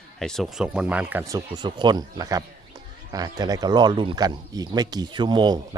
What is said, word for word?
ให้สุกสุกมันๆกันสุกสุกคนนะครับอ่าจะได้ก็รอลุ้นกันอีกไม่กี่ชั่วโมง